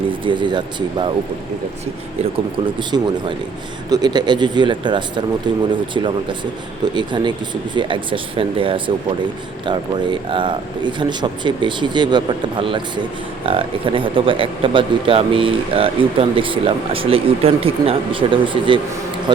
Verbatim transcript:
নিচ দিয়ে যে যাচ্ছি বা উপর দিয়ে যাচ্ছি এরকম কোনো কিছুই মনে হয়নি। তো এটা অ্যাজ ইউজুয়াল একটা রাস্তার মতোই মনে হচ্ছিল আমার কাছে। তো এখানে কিছু কিছু এক্সস্ট ফ্যান দেওয়া আছে উপরে। তারপরে তো এখানে সবচেয়ে বেশি যে ব্যাপারটা ভালো লাগছে, এখানে হয়তো বা একটা বা দুইটা আমি ইউটার্ন দেখছিলাম, আসলে ইউটার্ন ঠিক না, বিষয়টা হচ্ছে যে